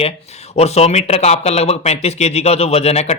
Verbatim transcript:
है और सौ मीटर का आपका लगभग पैंतीस केजी का जो वजन है